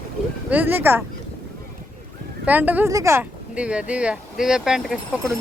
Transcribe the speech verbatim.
भिजली का पॅन्ट भिजली का दिव्या दिव्या दिव्या पॅन्ट कशी पकडून